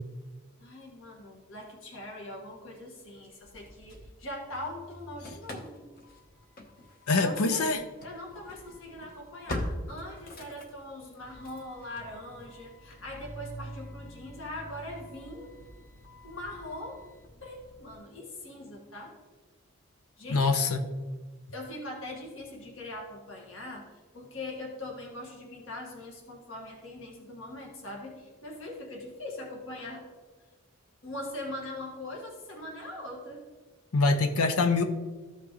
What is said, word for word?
Ai, mano, Black Cherry, alguma coisa assim. Só sei que já tá outonal de novo. É, Não pois é. sei, eu não tô mais conseguindo acompanhar. Antes era tons marrom, laranja, aí depois partiu pro jeans, aí agora é vinho, marrom, preto, mano, e cinza, tá? Gente, Nossa. eu fico até difícil de querer acompanhar, porque eu também gosto de pintar as unhas conforme a tendência do momento, sabe? Meu filho, fica difícil acompanhar. Uma semana é uma coisa, outra semana é a outra. Vai ter que gastar mil.